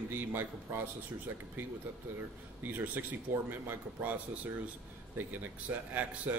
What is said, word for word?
A M D microprocessors that compete with it. That are, these are sixty-four bit microprocessors. They can access